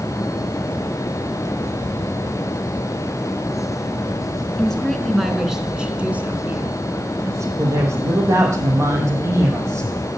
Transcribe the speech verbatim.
It was greatly my wish that we should do so for you. Well, there's little doubt in the minds of any of us